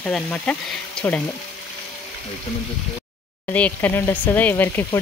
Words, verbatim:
అదనమాట. చూడండి అది ఎక్కడి నుండి వస్తుందో ఎవరికి కూడా